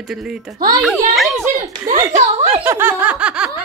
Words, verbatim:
Ödüllüydü. Hayır yani bir şey. Nerede? Hayır ya.